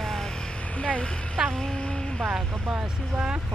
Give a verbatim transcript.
Guys, tang ba ka ba siwa